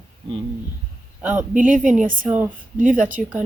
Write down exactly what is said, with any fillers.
Mm. Uh, believe in yourself. Believe that you can